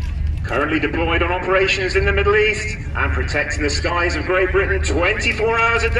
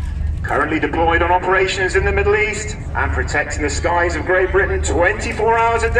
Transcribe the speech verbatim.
Currently deployed on operations in the Middle East and protecting the skies of Great Britain twenty-four hours a day.